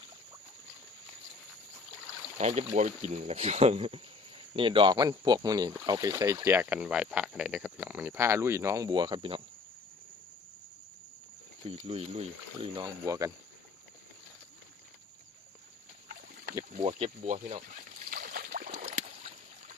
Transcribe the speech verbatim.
หาเก็บบัวไปกินแล้วพี่น้องนี่ดอกมันพวกมันนี่เอาไปใส่แจกันไหว้พระอะไรนะครับพี่น้องมันนี่ผ้าลุยน้องบัวครับพี่น้องลุยลุยลุยลุยน้องบัวกันเก็บบัวเก็บบัวพี่น้อง